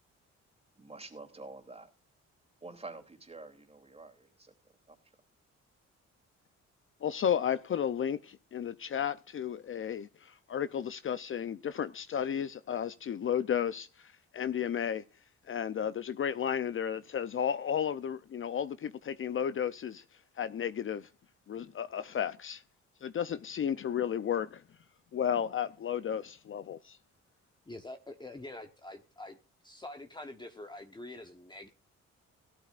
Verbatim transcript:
Much love to all of that. One final P T R, you know where you are. It's at the coffee shop. Also, I put a link in the chat to a article discussing different studies as to low dose M D M A, and uh, there's a great line in there that says all, all of the you know all the people taking low doses had negative re uh, effects. So it doesn't seem to really work well at low dose levels. Yes, I, again, I, I, I side kind of differ. I agree it as a negative.